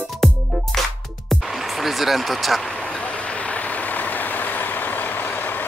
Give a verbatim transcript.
프리즈랜드 도착.